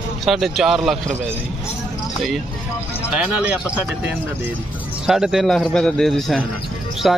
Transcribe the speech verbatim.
साढ़े चार लाख रुपए दी सही है। साढ़े तीन लाख रुपए का दे दी।